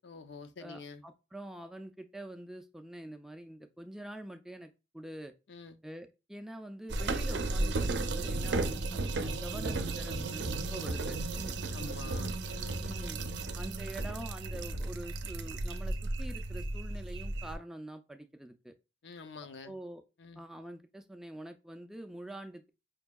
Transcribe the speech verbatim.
ஓஹோ! அ சரிங்க. அப்புறம் அவன்கிட்ட வந்து சொன்னேன் இந்த மாரி, "இந்த கொஞ்ச நாள் மட்டும் எனக்கு குடு." ம். அ ஏன்னா வந்து வெளியில உட்காந்து படிக்கும்போது என்ன ஆகுதுன்னா, அந்த கவன சிதறல்கள் ரொம்ப வருது. ஆமா. ம். அந்த இடம், அந்த ஒரு சு நம்மள சுத்தி இருக்கிற சூழ்நிலையும் காரணம் தான் படிக்கிறதுக்கு. ம். ஆமாங்க. அப்போ ம். அ அவன்கிட்ட சொன்னேன், "உனக்கு வந்து முழாண்டு தேர்வு.